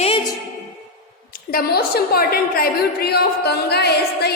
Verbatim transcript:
The most important tributary of Ganga is the